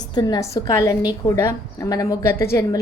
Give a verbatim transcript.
ఇస్తున్న సుఖాలన్నీ కూడా మనము గత జన్మలో